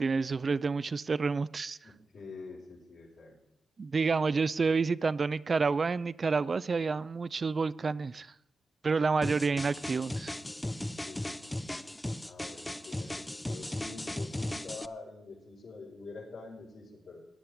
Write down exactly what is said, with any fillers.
Tienes, sufres de muchos terremotos. Sí, sí, sí, exacto. Digamos, yo estuve visitando Nicaragua. En Nicaragua sí había muchos volcanes, pero la mayoría inactivos. Ah, bueno, fíjate. Yo sí estaba indeciso, de- hubiera estado indeciso, pero